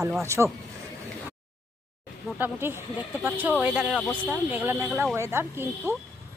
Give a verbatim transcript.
ভালো আছো? মোটামুটি দেখতে পাচ্ছ ওয়েদারের অবস্থা, মেঘলা মেঘলা ওয়েদার, কিন্তু